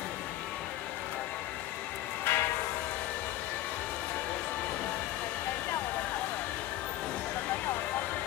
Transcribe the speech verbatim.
(no speech)